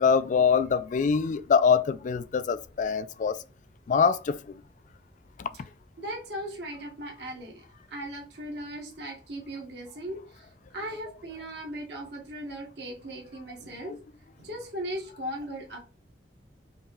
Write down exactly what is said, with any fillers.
Curveball, the way the author builds the suspense was masterful. That sounds right up my alley. I love thrillers that keep you guessing. I have been on a bit of a thriller kick lately myself. Just finished Gone Girl